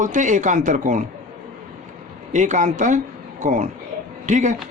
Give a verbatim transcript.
बोलते हैं एकांतर कोण, एकांतर कोण। ठीक है।